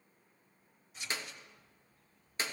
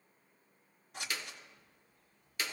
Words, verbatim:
(no speech)